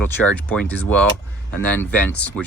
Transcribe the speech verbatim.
charge point as well, and then vents which